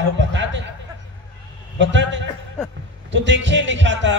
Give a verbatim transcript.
बता दे बता दे तो देखिए लिखा था